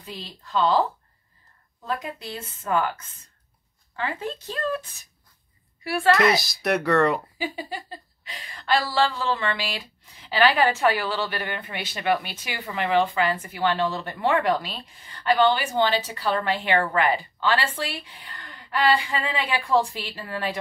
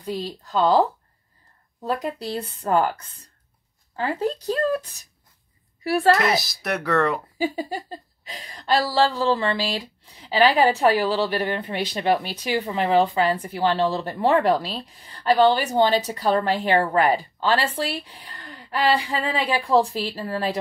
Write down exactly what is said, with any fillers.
the haul. Look at these socks. Aren't they cute? Who's that? Kiss the girl. I love Little Mermaid. And I got to tell you a little bit of information about me too for my royal friends if you want to know a little bit more about me. I've always wanted to color my hair red. Honestly, uh, and then I get cold feet and then I don't